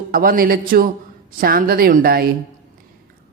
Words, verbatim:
അവ നിലച്ചു. ശാന്തതയുണ്ടായി.